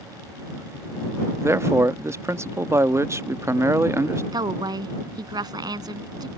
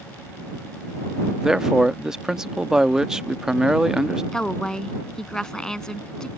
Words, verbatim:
Therefore, this principle by which we primarily understand... Go away, he gruffly answered.